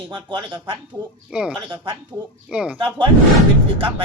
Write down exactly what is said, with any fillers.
มาก่อนเลยกับพันธุก่อนเลยกับพันธุตาพวนเป็นคือกลับ